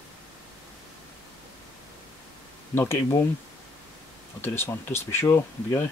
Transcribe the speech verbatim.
Not getting warm. I'll do this one just to be sure. Here we go.